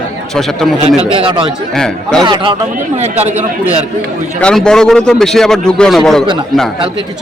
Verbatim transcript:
ছয় সাতটার মতো নেবে। হ্যাঁ, আঠারোটার মধ্যে মানে এক গাড়ি যেন পুরে আর কি, কারণ বড় গরু তো বেশি আবার ঢুকবেও না, বড় না। কালকে কিছু